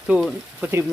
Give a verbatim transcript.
то потрібно